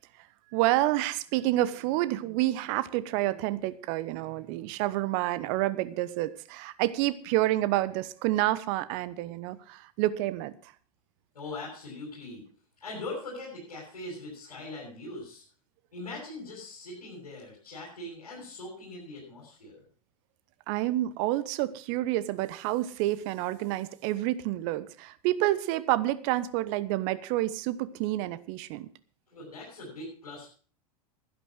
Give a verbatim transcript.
Well, speaking of food, we have to try authentic, uh, you know, the shawarma and Arabic desserts. I keep hearing about this kunafa and, uh, you know, lukemet. Oh, absolutely. And don't forget the cafes with skyline views. Imagine just sitting there, chatting, and soaking in the atmosphere. I am also curious about how safe and organized everything looks. People say public transport like the metro is super clean and efficient. Oh, that's a big plus